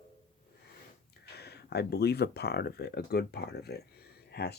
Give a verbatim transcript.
I believe a part of it, a good part of it, has